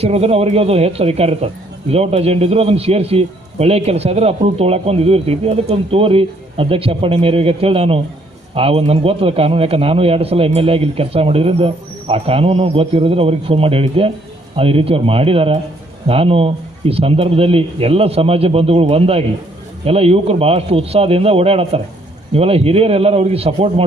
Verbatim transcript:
ಇರೋದ್ರೆ ಅವರಿಗೆ ಅದು ಹೆಚ್ಚು ಅಧಿಕಾರ ಇರ್ತದೆ. ವಿದೌಟ್ ಅಜೆಂಡ್ ಇದ್ದರೂ ಅದನ್ನು ಸೇರಿಸಿ ಒಳ್ಳೆಯ ಕೆಲಸ ಆದರೆ ಅಪ್ರೂವ್ ತೊಗೊಳಕ್ಕೆ ಒಂದು ಇದು ಇರ್ತೈತಿ. ಅದಕ್ಕೆ ಒಂದು ತೋರಿ ಅಧ್ಯಕ್ಷ ಅಪ್ಪಣೆ ಮೇರೆಗೆ ಅಂತೇಳಿ ನಾನು ಆ ಒಂದು ನನಗೆ ಗೊತ್ತದ ಕಾನೂನು, ಯಾಕೆ ನಾನು ಎರಡು ಸಲ ಎಮ್ ಎಲ್ ಎ ಆಗಿ ಇಲ್ಲಿ ಕೆಲಸ ಮಾಡಿದ್ರಿಂದ ಆ ಕಾನೂನು ಗೊತ್ತಿರೋದ್ರೆ ಅವ್ರಿಗೆ ಫೋನ್ ಮಾಡಿ ಹೇಳಿದ್ದೆ. ಅದೇ ರೀತಿ ಅವ್ರು ಮಾಡಿದ್ದಾರೆ. ನಾನು ಈ ಸಂದರ್ಭದಲ್ಲಿ ಎಲ್ಲ ಸಮಾಜ ಬಂಧುಗಳು ಒಂದಾಗಿ ಎಲ್ಲ ಯುವಕರು ಭಾಳಷ್ಟು ಉತ್ಸಾಹದಿಂದ ಓಡಾಡತ್ತಾರೆ. ನೀವೆಲ್ಲ ಹಿರಿಯರೆಲ್ಲರೂ ಅವ್ರಿಗೆ ಸಪೋರ್ಟ್ ಮಾಡಿ